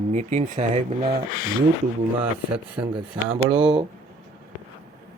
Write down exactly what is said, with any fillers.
નીતિન સાહેબના યુટ્યુબમાં સત્સંગ સાંભળો,